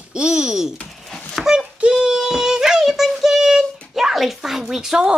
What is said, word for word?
E. Pumpkin! Hiya, Pumpkin! You're like five weeks old.